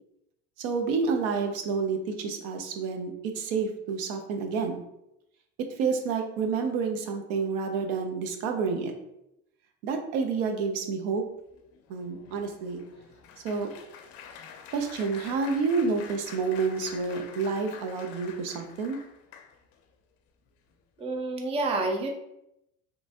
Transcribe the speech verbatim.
So, being alive slowly teaches us when it's safe to soften again. It feels like remembering something rather than discovering it. That idea gives me hope, um, honestly. So, question: have you noticed moments where life allowed you to soften? Mm, yeah, you